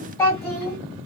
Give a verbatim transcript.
Daddy.